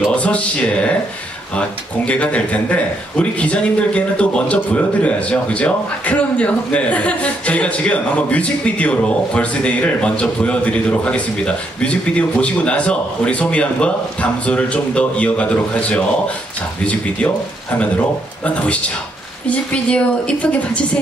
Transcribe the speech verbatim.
여섯 시에 아, 공개가 될 텐데 우리 기자님들께는 또 먼저 보여드려야죠, 그죠? 아, 그럼요. 네, 저희가 지금 한번 뮤직비디오로 벌스데이를 먼저 보여드리도록 하겠습니다. 뮤직비디오 보시고 나서 우리 소미양과 담소를 좀 더 이어가도록 하죠. 자, 뮤직비디오 화면으로 만나보시죠. 뮤직비디오 이쁘게 봐주세요.